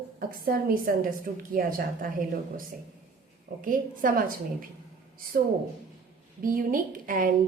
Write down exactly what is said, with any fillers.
अक्सर मिसअंडरस्टूड किया जाता है लोगों से, ओके, समाज में भी. सो बी यूनिक एंड